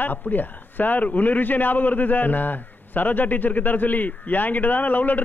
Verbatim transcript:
அப்படியா சார்? இன்னொரு விஷயம் ஞாபகம் வருது சார். சரோஜா டீச்சருக்கு தர சொல்லி என்கிட்ட தானே லவ் லெட்டர்